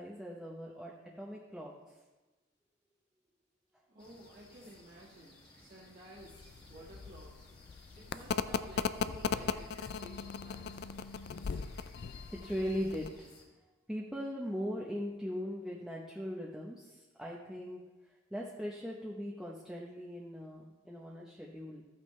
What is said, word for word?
As our or atomic clocks. Oh, I can imagine. Sundials, water clocks. It must have led to station times. It really did. People more in tune with natural rhythms. I think less pressure to be constantly in uh, in on a schedule.